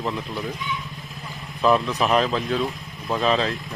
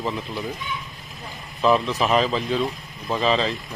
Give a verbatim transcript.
വന്നിട്ടുള്ളത്. സാറിൻ്റെ സഹായം വലിയൊരു ഉപകാരമായി.